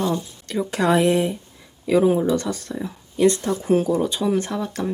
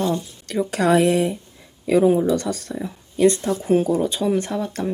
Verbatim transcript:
이렇게 아예 이런 걸로 샀어요. 인스타 공고로 처음 사봤답니다.